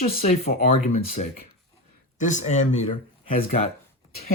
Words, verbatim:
just say for argument's sake, this ammeter has got